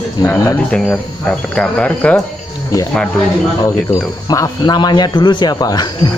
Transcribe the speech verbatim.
Nah hmm. tadi dengar dapat kabar ke ya. Madu ini. Oh gitu. gitu. Maaf, namanya dulu siapa?